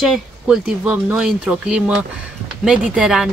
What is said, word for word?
Ce cultivăm noi într-o climă mediteraneană?